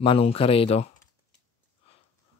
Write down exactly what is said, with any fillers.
ma non credo.